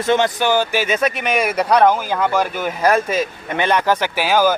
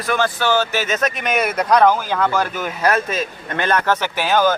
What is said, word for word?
So much. तो जैसा कि मैं दिखा रहा हूँ यहाँ पर जो हेल्थ मेला कह सकते हैं, और